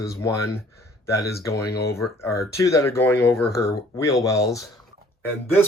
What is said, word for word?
is one that is going over, or two that are going over her wheel wells. And this